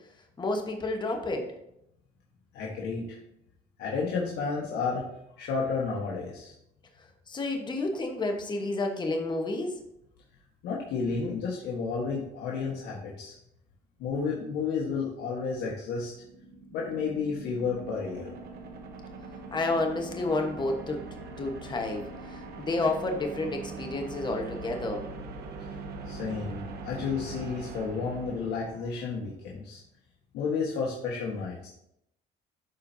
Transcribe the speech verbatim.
Most people drop it. Agreed. Attention spans are shorter nowadays. So, you- do you think web series are killing movies? Not killing, just evolving audience habits. Movie, movies will always exist, but maybe fewer per year. I honestly want both to, to thrive. They offer different experiences altogether. Same. I choose series for long relaxation weekends, movies for special nights.